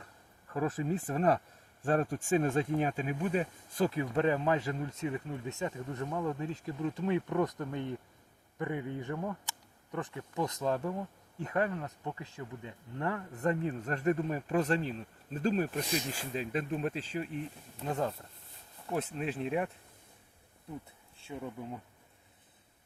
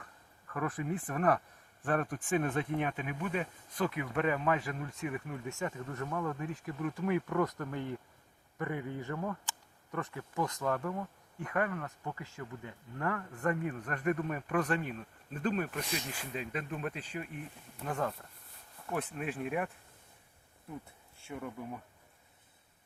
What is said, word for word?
хороше місце. Вона зараз тут сильно затіняти не буде. Соків бере майже нуль цілих нуль, дуже мало однорічки беруть. Тому і просто ми її переріжемо, трошки послабимо. І хай у нас поки що буде на заміну. Завжди думаємо про заміну. Не думаємо про сьогоднішній день, будемо думати, що і на завтра. Ось нижній ряд. Тут що робимо?